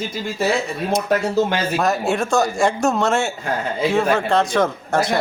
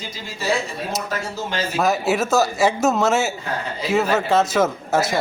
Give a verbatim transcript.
টিভিতে রিমোটটা কিন্তু ম্যাজিক ভাই, এটা তো একদম মানে কি ব্যাপার কারচর। আচ্ছা